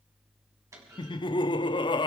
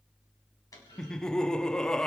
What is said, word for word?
(no speech)